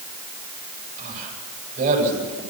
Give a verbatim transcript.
That is the